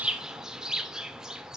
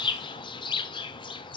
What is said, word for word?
(no speech)